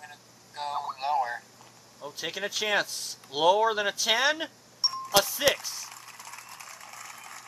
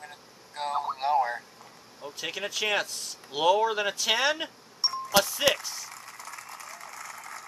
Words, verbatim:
I'm going to go lower. Oh, taking a chance. Lower than a ten? A six.